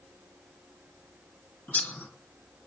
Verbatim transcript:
(no speech)